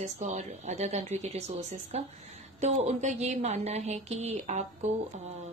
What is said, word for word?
को और other country के रिसोर्सेज का। तो उनका ये मानना है कि आपको